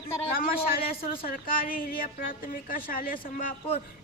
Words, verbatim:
ನಮ್ಮ ಶಾಲೆಯ ಹೆಸರು ಸರ್ಕಾರಿ ಹಿರಿಯ ಪ್ರಾಥಮಿಕ ಶಾಲೆ ಸಂಬಾಪುರ್.